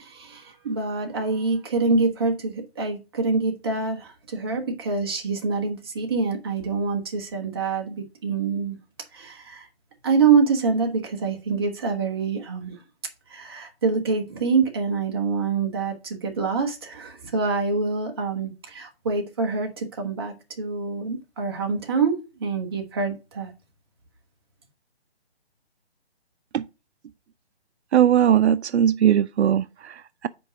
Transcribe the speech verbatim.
but I couldn't give her to I couldn't give that to her because she's not in the city, and I don't want to send that in. I don't want to send that because I think it's a very um, delicate thing, and I don't want that to get lost. So I will um, wait for her to come back to our hometown and give her that. Oh wow, that sounds beautiful.